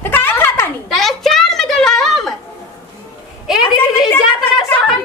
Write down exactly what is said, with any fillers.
तो काय खाता नहीं? ताला चार में तो लाया हम। ए दीदी जा तरह से